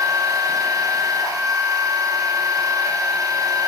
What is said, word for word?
(no speech)